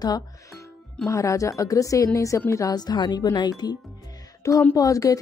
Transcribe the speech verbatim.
था। महाराजा अग्रसेन ने इसे अपनी राजधानी बनाई थी। तो हम पहुंच गए थे